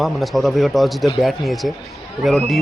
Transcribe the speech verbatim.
মানে south Africa toss জিতে bat নিয়েছে, এবার ডি